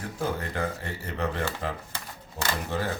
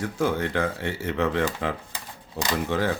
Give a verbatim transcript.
তো এটা এইভাবে আপনার ওপেন করে